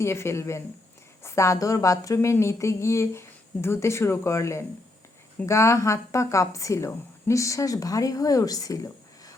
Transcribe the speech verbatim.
দিয়ে ফেলবেন। চাদর বাথরুমে নিতে গিয়ে ধুতে শুরু করলেন। গা হাত পা কাঁপছিল, নিঃশ্বাস ভারী হয়ে উঠছিল।